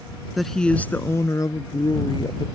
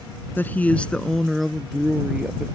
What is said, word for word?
that he is the owner of a brewery, of a